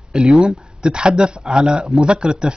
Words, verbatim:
اليوم تتحدث على مذكرة